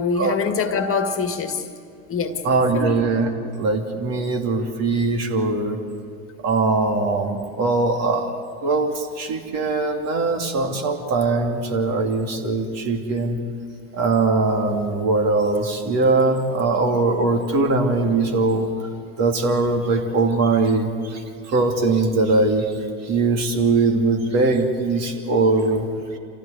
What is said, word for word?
We haven't talked about fishes yet. Oh yeah, yeah, like meat or fish or um, well, uh, well, chicken. Uh, so, sometimes uh, I use the chicken. Uh, what else? Yeah, uh, or or tuna maybe. So that's are like all my proteins that I used to eat with veggies or